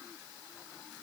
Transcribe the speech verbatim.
(no speech)